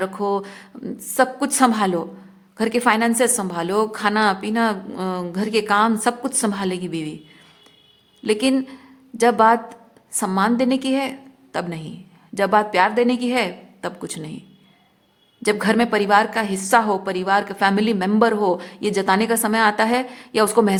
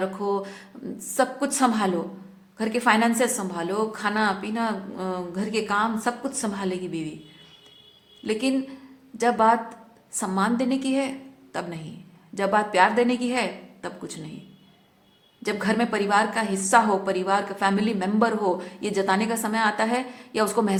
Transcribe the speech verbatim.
रखो, सब कुछ संभालो, घर के फाइनेंसेस संभालो, खाना पीना, घर के काम, सब कुछ संभालेगी बीवी। लेकिन जब बात सम्मान देने की है तब नहीं, जब बात प्यार देने की है तब कुछ नहीं। जब घर में परिवार का हिस्सा हो, परिवार का फैमिली मेंबर हो, ये जताने का समय आता है या उसको